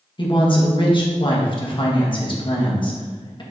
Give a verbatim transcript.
He wants a rich wife to finance his plans.